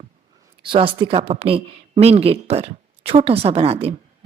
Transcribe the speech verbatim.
स्वास्तिक आप अपने main gate पर छोटा सा बना दें।